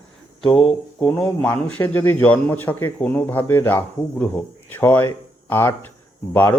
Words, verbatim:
তো কোনো মানুষের যদি জন্মছকে কোনোভাবে রাহু গ্রহ ছয় আট বারো